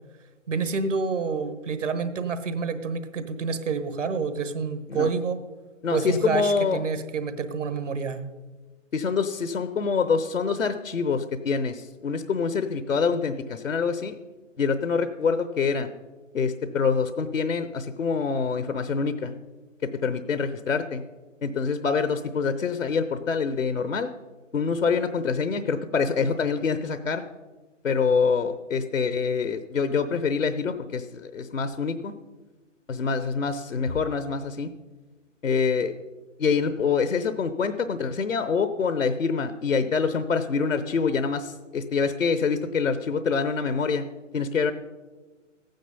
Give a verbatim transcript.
Viene siendo literalmente una firma electrónica que tú tienes que dibujar, o es un código, no, no, o es sí un es hash como... que tienes que meter como una memoria. Sí, son dos, sí son como dos, son dos archivos que tienes. Uno es como un certificado de autenticación, algo así, y el otro no recuerdo qué era. Este, pero los dos contienen así como información única que te permiten registrarte. Entonces va a haber dos tipos de accesos ahí al portal, el de normal, un usuario y una contraseña. Creo que para eso, eso también lo tienes que sacar, pero este, yo, yo preferí la de Giro porque es, es más único, es más, es más, es mejor, no es más así. Eh, y ahí o es eso con cuenta, contraseña o con la de firma, y ahí te da la opción para subir un archivo. Ya nada más, este, ya ves que se ha visto que el archivo te lo dan en una memoria, tienes que ver